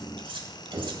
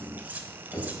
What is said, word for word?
(no speech)